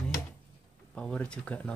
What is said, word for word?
ini power juga no